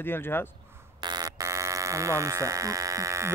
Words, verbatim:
الجهاز الله المستعان.